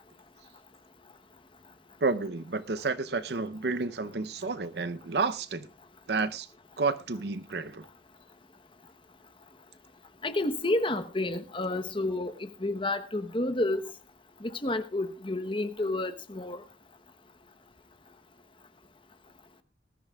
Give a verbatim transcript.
Probably, but the satisfaction of building something solid and lasting, that's got to be incredible. I can see the appeal. Uh, so, if we were to do this, which one would you lean towards more?